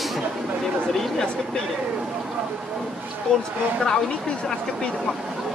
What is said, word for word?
Đây là gì nhỉ? Skip đi này. Tôn scroll cái áo này cứ skip đi được mà.